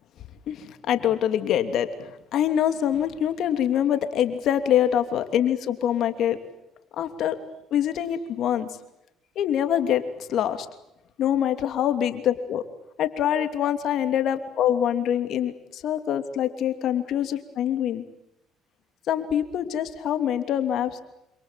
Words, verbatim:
I totally get that. I know someone who can remember the exact layout of uh, any supermarket after visiting it once. It never gets lost, no matter how big the store. I tried it once. I ended up uh, wandering in circles like a confused penguin. Some people just have mental maps